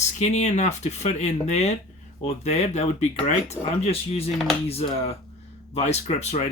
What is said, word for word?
skinny enough to fit in there or there, that would be great. I'm just using these uh, vice grips right